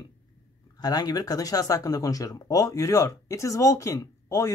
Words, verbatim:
Herhangi bir kadın şahıs hakkında konuşuyorum. O yürüyor. It is walking. O